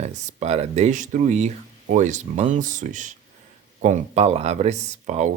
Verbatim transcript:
mas para destruir os mansos com palavras falsas.